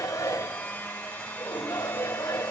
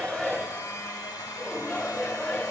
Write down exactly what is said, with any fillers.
(no speech)